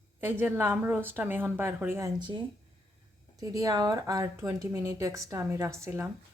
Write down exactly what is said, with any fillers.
এই যে লাম রোস্ট আমি এখন বাইর করে আনছি থ্রি আওয়ার আর টোয়েন্টি মিনিট এক্সট্রা আমি রাখছিলাম